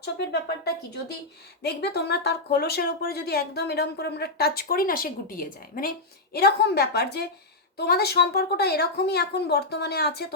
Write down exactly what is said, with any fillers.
কচ্ছপের ব্যাপারটা কি, যদি দেখবে তোমরা তার খোলসের ওপরে যদি একদম এরকম করে আমরা টাচ করি না, সে গুটিয়ে যায়। মানে এরকম ব্যাপার যে তোমাদের সম্পর্কটা এরকমই এখন বর্তমানে আছে।